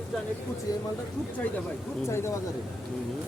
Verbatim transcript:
কুচি এই মালটা খুব চাহিদা ভাই, খুব চাহিদা বাজারে।